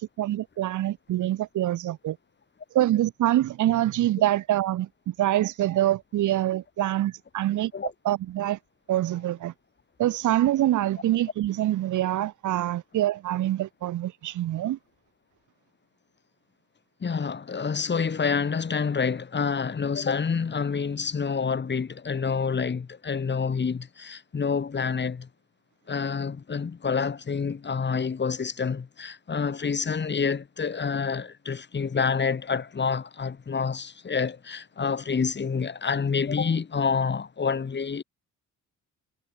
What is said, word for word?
from the planet billions of years ago. So if the sun's energy that um, drives weather, fuel, plants, and make uh, life possible, right? The sun is an ultimate reason we are uh, here having the conversation here. Yeah, uh, so if I understand right, uh, no sun uh, means no orbit, uh, no light, uh, no heat, no planet, uh, and collapsing uh, ecosystem, uh, frozen earth, uh, drifting planet, atmo- atmosphere uh, freezing, and maybe uh, only